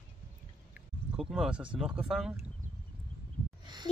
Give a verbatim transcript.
Gucken wir, was hast du noch gefangen?